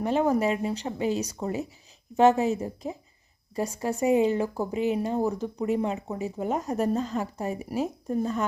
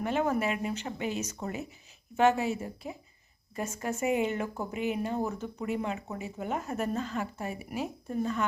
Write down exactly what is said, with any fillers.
ಆಮೇಲೆ ಒಂದೆರಡು ನಿಮಿಷ ಬೇಯಿಸ್ಕೊಳ್ಳಿ. ಇವಾಗ ಇದಕ್ಕೆ ಗಸಗಸೆ, ಎಳ್ಳು, ಕೊಬ್ಬರಿಯನ್ನು ಹುರಿದು ಪುಡಿ ಮಾಡ್ಕೊಂಡಿದ್ವಲ್ಲ ಅದನ್ನು ಹಾಕ್ತಾಯಿದ್ದೀನಿ. ಇದನ್ನು